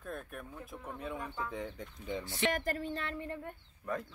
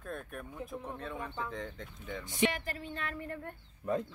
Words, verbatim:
Que, que muchos comieron antes de, de, de almorzar. Voy a terminar, mira, ve. Bye.